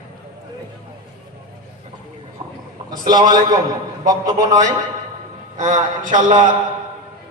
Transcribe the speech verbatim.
আসসালামু আলাইকুম। বক্তব্য নয়, ইনশাআল্লাহ